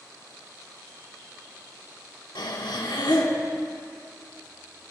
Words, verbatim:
(no speech)